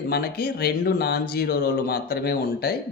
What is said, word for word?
మనకి రెండు non zero రోలు మాత్రమే ఉంటాయి.